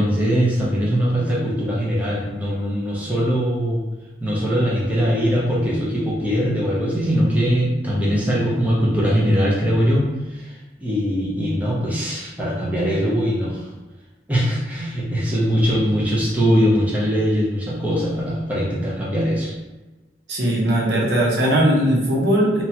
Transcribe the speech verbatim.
Entonces, también es una falta de cultura general, no, no, no solo, no solo la gente la ira porque su equipo pierde o algo así, sino que también es algo como de cultura general, creo yo, y, y no, pues para cambiar eso, uy, no, eso es mucho, mucho estudio, muchas leyes, mucha cosa para, para intentar cambiar eso. Sí, no, de verdad, o sea, no, el fútbol